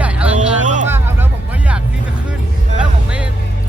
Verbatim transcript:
ใหญ่อลังการมากๆครับแล้วผมก็อยากที่จะขึ้นแล้วผมไม่